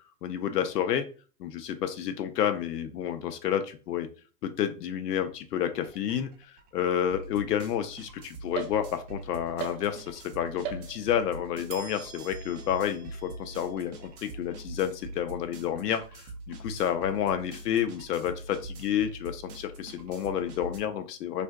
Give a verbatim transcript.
au niveau de la soirée. Donc je ne sais pas si c'est ton cas, mais bon, dans ce cas-là, tu pourrais peut-être diminuer un petit peu la caféine. Heu et également aussi ce que tu pourrais boire par contre à à l'inverse, ce serait par exemple une tisane avant d'aller dormir. C'est vrai que pareil, une fois que ton cerveau il a compris que la tisane c'était avant d'aller dormir, du coup ça a vraiment un effet où ça va te fatiguer, tu vas sentir que c'est le moment d'aller dormir donc c'est vraiment